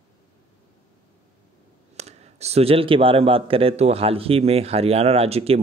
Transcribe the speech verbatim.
सुजल के बारे में बात करें तो हाल ही में हरियाणा राज्य के